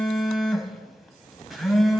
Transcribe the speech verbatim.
(no speech)